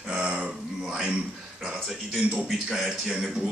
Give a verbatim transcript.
აი რაღაცა იდენტობით გაერთიანებულ